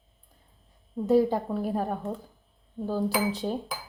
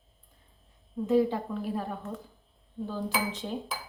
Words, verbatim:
दही टाकून घेणार आहोत दोन चमचे.